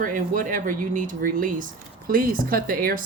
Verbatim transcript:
and whatever you need to release, please cut the air